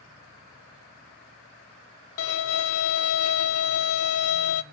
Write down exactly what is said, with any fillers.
(no speech)